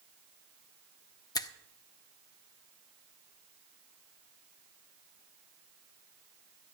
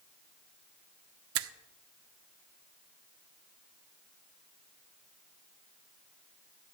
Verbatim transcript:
(no speech)